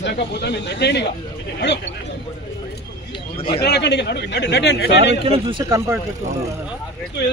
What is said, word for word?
చూస్తే కనపడేటట్టు